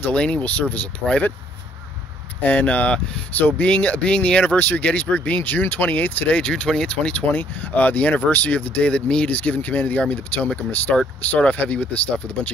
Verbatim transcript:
Delaney will serve as a private. And uh, so being being the anniversary of Gettysburg, being June twenty-eighth today, June twenty-eighth, twenty twenty, uh, the anniversary of the day that Meade is given command of the Army of the Potomac, I'm going to start start off heavy with this stuff with a bunch of